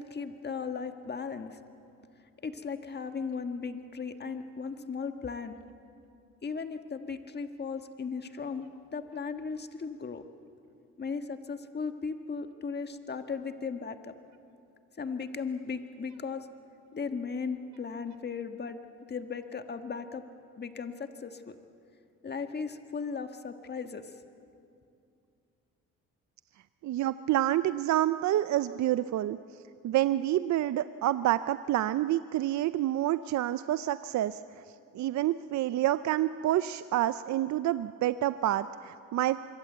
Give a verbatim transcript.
keep the life balance. It's like having one big tree and one small plant. Even if the big tree falls in a storm, the plant will still grow. Many successful people today started with a backup. Some become big because their main plan failed, but their backup, uh, backup becomes successful. Life is full of surprises. Your plant example is beautiful. When we build a backup plan, we create more chance for success. Even failure can push us into the better path. My